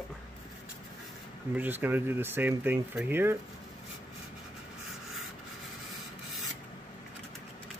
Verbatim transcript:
And we're just going to do the same thing for here.